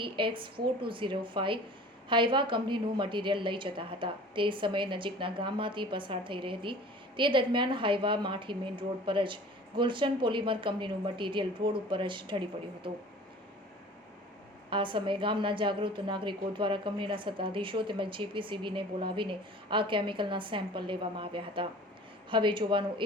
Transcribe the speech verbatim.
X four two zero five Hyva કંપનીનું material લઈ જતા હતા. તે સમયે નજીકના ગામમાંથી પસાર થઈ રહી હતી. તે દરમિયાન હાઇવા માઠી મેઇન રોડ પર જ ગુલશન પોલિમર કંપનીનું મટીરિયલ રોડ ઉપર જ ઢળી પડ્યું હતું. આ સમયે ગામના જાગૃત નાગરિકો દ્વારા કંપનીના સત્તાધીશો તેમજ જીપીસીબીને બોલાવીને આ કેમિકલના સેમ્પલ લેવામાં આવ્યા હતા. હવે જોવાનું